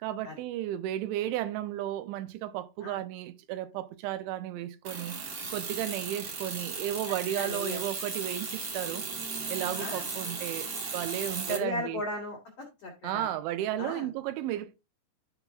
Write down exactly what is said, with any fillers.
కాబట్టి అది. వేడి వేడి అన్నంలో మంచిగా పప్పు ఆ! గాని, చ్ పప్పుచారు గాని వేసుకొని, కొద్దిగా నెయ్యేసుకొని, ఏవో చక్కగా వడియాలో ఏవో నెయ్యేసి. ఒకటి వేయించిస్తారు. ఎలాగో ఆ! పప్పు ఉంటే భలే వడియాలు ఉంటదండి. కూడాను ఆ! చక్కగాను. ఆ! వడియాలు ఇంకొకటి మిరప్